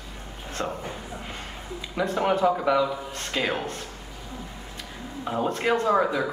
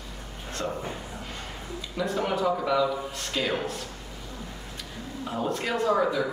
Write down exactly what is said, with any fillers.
So, next I want to talk about scales. Uh, what scales are, they're